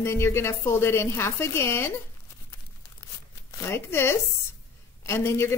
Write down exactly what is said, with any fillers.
And then you're going to fold it in half again, like this, and then you're going to